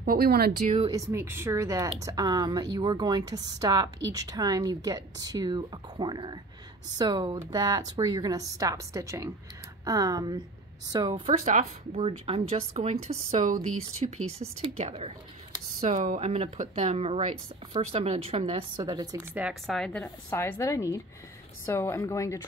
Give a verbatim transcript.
What we want to do is make sure that um, you are going to stop each time you get to a corner. So that's where you're going to stop stitching. Um, so first off, we're, I'm just going to sew these two pieces together. So I'm going to put them right, first I'm going to trim this so that it's exact side that, size that I need. So I'm going to